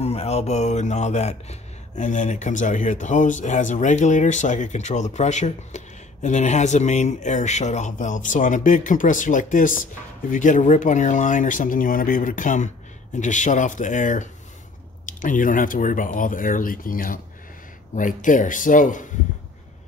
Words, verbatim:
elbow and all that. And then it comes out here at the hose. It has a regulator so I can control the pressure. And then it has a main air shutoff valve. So on a big compressor like this, if you get a rip on your line or something, you want to be able to come and just shut off the air, and you don't have to worry about all the air leaking out right there. So